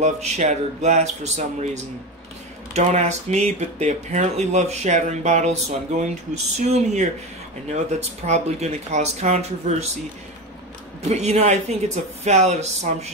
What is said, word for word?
love shattered glass for some reason. Don't ask me, but they apparently love shattering bottles, so I'm going to assume here. I know that's probably going to cause controversy, but you know, I think it's a valid assumption.